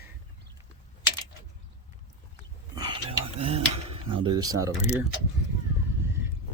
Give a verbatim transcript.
I'll do like that. I'll do this side over here.